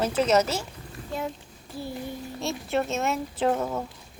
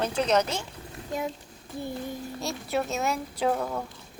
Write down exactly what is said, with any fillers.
왼쪽이 어디? 여기. 이쪽이 왼쪽.